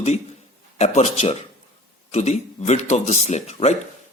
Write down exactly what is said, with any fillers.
the aperture, to the width of the slit, right?